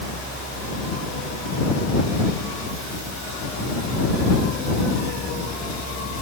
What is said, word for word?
(no speech)